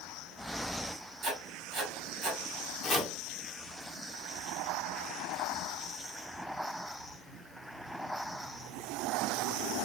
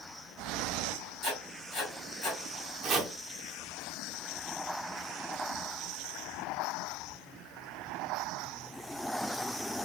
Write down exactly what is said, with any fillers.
(no speech)